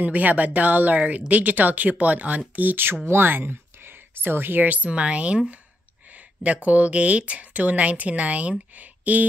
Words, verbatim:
And we have a dollar digital coupon on each one. So here's mine. The Colgate, two ninety-nine.